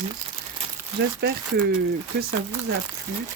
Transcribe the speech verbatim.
J'espère que, que ça vous a plu.